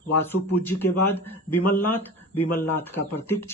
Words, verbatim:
वासु पूज्य के बाद विमलनाथ, विमलनाथ का प्रतीक